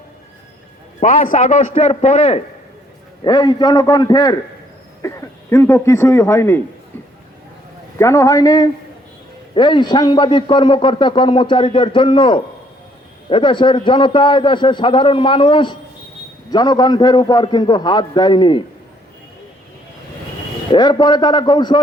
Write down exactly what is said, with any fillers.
পাঁচ আগস্টের পরে এই জনকণ্ঠের কিন্তু কিছুই হয়নি। কেন হয়নি? এই সাংবাদিক কর্মকর্তা কর্মচারীদের জন্য এদেশের জনতা, এদেশের সাধারণ মানুষ জনকণ্ঠের উপর কিন্তু হাত দেয়নি। এরপরে তারা কৌশল